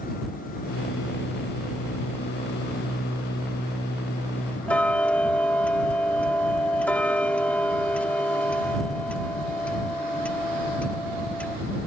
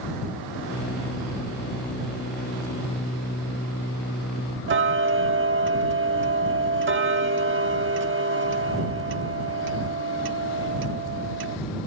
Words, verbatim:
(no speech)